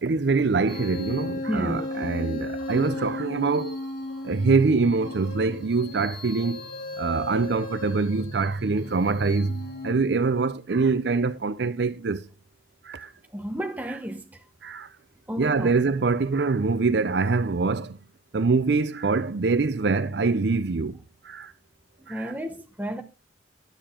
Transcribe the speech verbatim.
It is very lightheaded, you know. Yeah. Uh, and uh, I was talking about uh, heavy emotions, like you start feeling uh, uncomfortable, you start feeling traumatized. Have you ever watched any kind of content like this? Traumatized. Oh my Yeah, there is God. a particular movie that I have watched. The movie is called There Is Where I Leave You. Where is where?